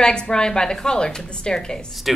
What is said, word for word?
Drags Brian by the collar to the staircase. Stu